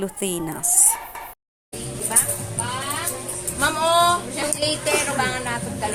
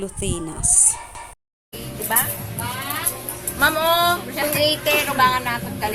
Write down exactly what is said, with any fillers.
Lucinas. Diba? Ma'am, oh, kung eighty, rubangan natin